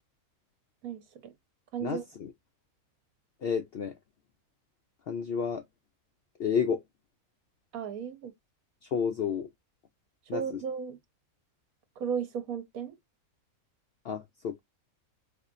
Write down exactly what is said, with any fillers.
何それ。漢字。ナス。えー、っとね、漢字は英語。あ、英語。肖像。肖像。黒磯本店。あ、そう。